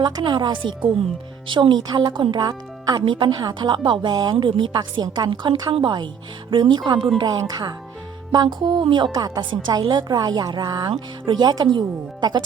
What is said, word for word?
ลัคนาราศีกุมช่วงนี้ท่านและคนรักอาจมีปัญหาทะเลาะเบาะแว้งหรือมีปากเสียงกันค่อนข้างบ่อยหรือมีความรุนแรงค่ะบางคู่มีโอกาสตัดสินใจเลิกราหย่าร้างหรือแยกกันอยู่แต่ก็